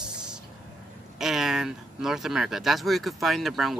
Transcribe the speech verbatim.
and North America. That's where you could find the brown